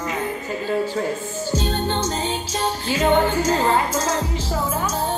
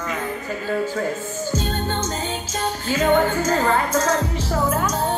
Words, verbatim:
Take a little twist. You know what to do, right? Look how you showed up.